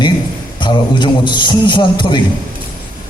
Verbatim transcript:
바로 의정부 순수한 토백입니다.